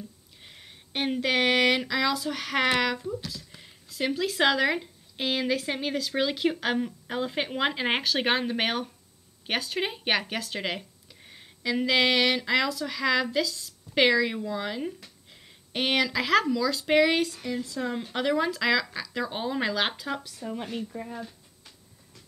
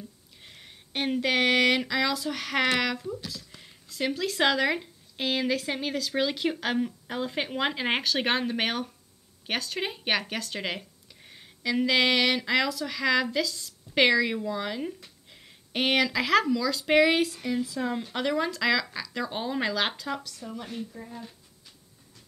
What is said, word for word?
And then I also have, oops, Simply Southern, and they sent me this really cute um, elephant one, and I actually got in the mail yesterday? Yeah, yesterday. And then I also have this Sperry one, and I have more Sperrys and some other ones. I They're all on my laptop, so let me grab